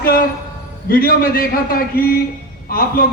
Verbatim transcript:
video में देखा था कि आप लोग